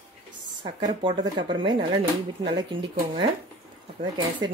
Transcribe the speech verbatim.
சக்கரை போட்டதுக்கு அப்புறமே நல்லா நெய் விட்டு நல்லா கிண்டிக்கோங்க. அப்பதான் கேசரி